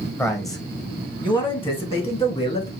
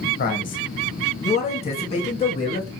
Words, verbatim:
prize. You are anticipating the will of